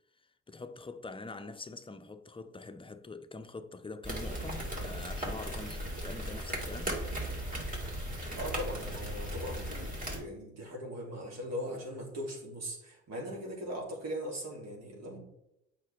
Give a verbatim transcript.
بتحط خطة؟ يعني أنا عن نفسي مثلا بحط خطة، أحب أحط كام خطة كده وكام نقطة آه، عشان أعرف أمشي. فاهم أنت نفس الكلام؟ اه طبعا يعني يعني دي حاجه مهمه علشان اللي هو عشان ما تتوهش في النص. مع ان انا كده كده اعتقد يعني اصلا يعني لما